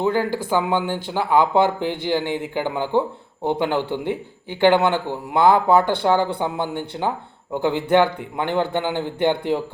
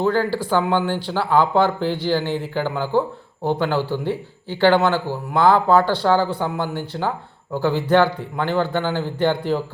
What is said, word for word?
స్టూడెంట్కి సంబంధించిన offer page అనేది ఇక్కడ మనకు ఓపెన్ అవుతుంది. ఇక్కడ మనకు మా పాఠశాలకు సంబంధించిన ఒక విద్యార్థి మణివర్ధన్ అనే విద్యార్థి యొక్క